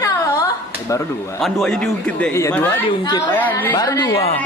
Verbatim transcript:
Loh. Eh, baru dua. Kan dua aja diungkit deh. Iya, dua diungkit. Oh, ya, baru dua.